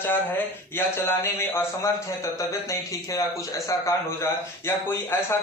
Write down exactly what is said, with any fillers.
है या चलाने में असमर्थ है, तो तबियत नहीं ठीक है या कुछ ऐसा कांड हो जाए या कोई ऐसा